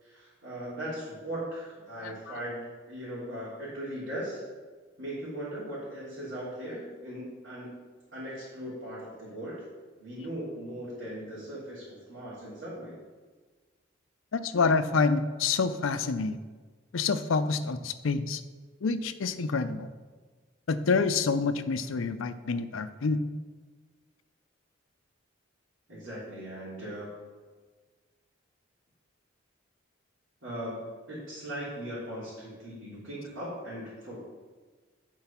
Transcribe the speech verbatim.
Uh, that's what I find, you know, uh, it really does make you wonder what else is out there in an unexplored part of the world. We know more than the surface of Mars in some way. That's what I find so fascinating. We're so focused on space, which is incredible. But there is so much mystery right beneath our feet. Exactly. And uh, uh, it's like we are constantly looking up and for